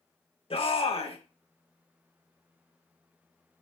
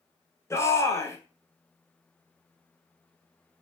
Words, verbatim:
Die!